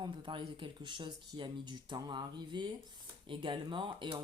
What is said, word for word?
On peut parler de quelque chose qui a mis du temps à arriver également, et on